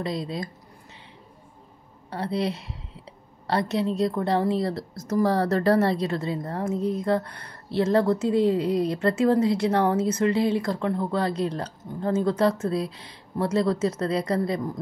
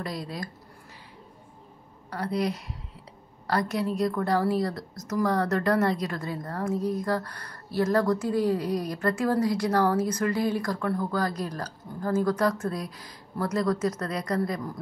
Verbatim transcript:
ಕೂಡ ಇದೆ. ಅದೇ ಆಕೆನಿಗೆ ಕೂಡ ಅವನಿಗೆ ಅದು ತುಂಬ ದೊಡ್ಡವನಾಗಿರೋದ್ರಿಂದ ಅವನಿಗೆ ಈಗ ಎಲ್ಲ ಗೊತ್ತಿದೆ. ಪ್ರತಿಯೊಂದು ಹೆಜ್ಜೆ ನಾವು ಅವನಿಗೆ ಸುಳ್ಳು ಹೇಳಿ ಕರ್ಕೊಂಡು ಹೋಗೋ ಹಾಗೆ ಇಲ್ಲ, ಅವನಿಗೆ ಗೊತ್ತಾಗ್ತದೆ, ಮೊದಲೇ ಗೊತ್ತಿರ್ತದೆ. ಯಾಕಂದರೆ